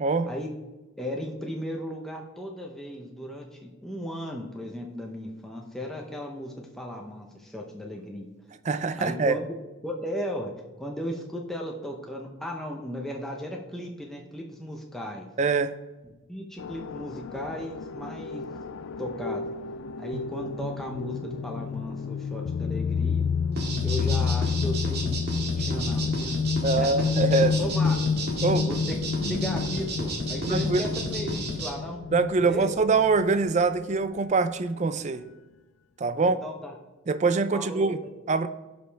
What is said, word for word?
Ó, Aí era em primeiro lugar toda vez, durante um ano, por exemplo, da minha infância, era aquela música de Falar Mansa, Shot da Alegria. Aí quando, quando- é, ué, quando eu escuto ela tocando, ah não, na verdade era clipe, né? Clipes musicais. é, vinte clipes musicais mais tocados. Aí quando toca a música do Fala Mansa, o Shot da Alegria, eu já acho que eu tenho que tinha na música. é, Ô, Márcio, vou ô, ter que desligar aqui, pô. Aí você não tranquilo, esquece a playlist lá, não? tranquilo, eu vou Beleza? só dar uma organizada aqui e eu compartilho com você, tá bom? Então tá. Depois a gente Falou. continua. Abra-